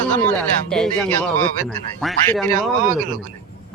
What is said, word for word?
জন্ম দিলাম এই জাঙ্গা বেতে নাই কিরাঙ্গা গেল